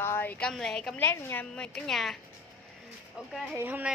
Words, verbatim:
Rồi cầm lẹ cầm lét nha cả nhà. Ok thì hôm nay